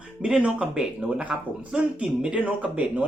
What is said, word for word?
มิดเดิลโน้ตกับเบสโน้ตนะครับผมซึ่งกลิ่นมิดเดิลโน้ตกับเบสโน้ต